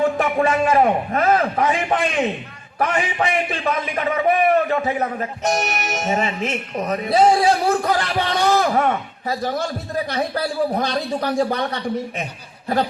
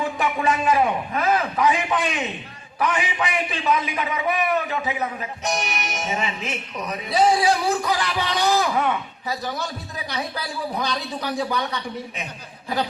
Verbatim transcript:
कुलांगार कहीं कहीं तुई बाल निकट मारबो जो ठेगला में देख हेरा नी कोहरे ए रे मूर्ख रावण हां हे जंगल भीतर कहीं पाइलबो भणारी दुकान जे बाल काटबी हेरा